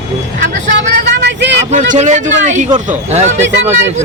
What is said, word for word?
আপনার ছেলে দোকানে কি করতো?